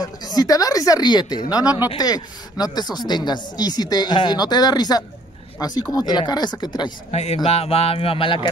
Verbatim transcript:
Si te da risa, ríete. No, no, no te, no te sostengas. Y si, te, y si no te da risa, así como te la cara esa que traes. Va, va mi mamá la cara.